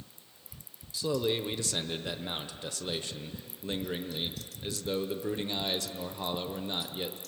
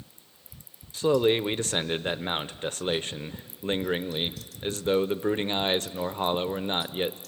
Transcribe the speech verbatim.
Slowly we descended that mount of desolation, lingeringly, as though the brooding eyes of Norhala were not yet